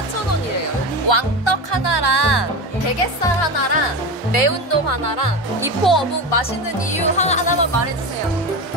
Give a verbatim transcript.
사천 원이래요. 왕떡 하나랑 대게살 하나랑 매운동 하나랑 이포 어묵 맛있는 이유 하나만 말해주세요.